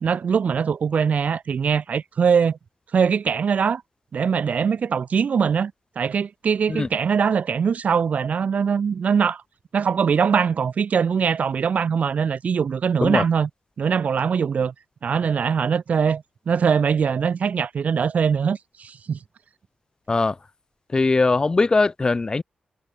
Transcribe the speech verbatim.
nó lúc mà nó thuộc Ukraine á, thì Nga phải thuê thuê cái cảng ở đó để mà để mấy cái tàu chiến của mình á, tại cái cái cái cái Ừ. cảng ở đó là cảng nước sâu và nó nó nó nó nó, nó không có bị đóng băng, còn phía trên của Nga toàn bị đóng băng không mà, nên là chỉ dùng được có nửa Đúng rồi. năm thôi, nửa năm còn lại không có dùng được. Đó nên là họ nó thuê nó thuê mà giờ nó sát nhập thì nó đỡ thuê nữa. Ờ, thì ờ, không biết á, thì nãy